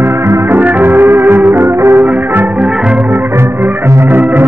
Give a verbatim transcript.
(no speech)